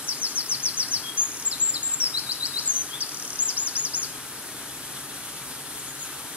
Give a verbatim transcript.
(no speech)